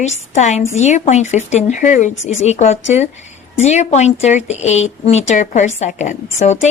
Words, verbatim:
times zero point one five hertz is equal to zero point three eight meter per second. So take